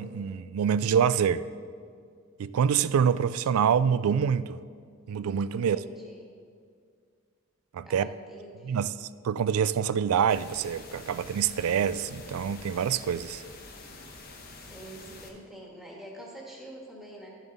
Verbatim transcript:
um momento de lazer. E quando se tornou profissional, mudou muito. Mudou muito mesmo. Entendi. Até É, entendi. nas- por conta de responsabilidade, você acaba tendo estresse. Então, tem várias coisas. Sim, super entendo, né? E é cansativo também, né?